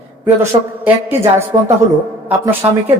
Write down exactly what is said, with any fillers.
প্রিয় দর্শক, একটি জায়েজ পন্থা হলো আপনার স্বামীকে